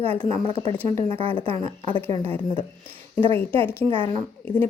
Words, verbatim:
കാലത്ത് നമ്മളൊക്കെ പഠിച്ചുകൊണ്ടിരുന്ന കാലത്താണ് അതൊക്കെ ഉണ്ടായിരുന്നത്. ഇതിൻ്റെ റേറ്റ് ആയിരിക്കും കാരണം ഇതിന്